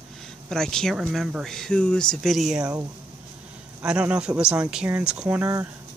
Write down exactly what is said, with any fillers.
but I can't remember whose video. I don't know if it was on Karen's Corner